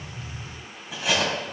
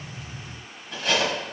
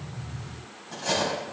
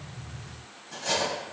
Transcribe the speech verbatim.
(no speech)